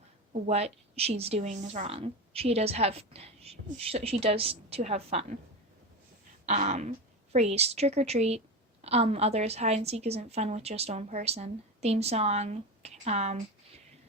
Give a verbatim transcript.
what she's doing is wrong. She does have, she, she does to have fun. Um, phrase, trick or treat. Um, others, hide and seek isn't fun with just one person. Theme song, um,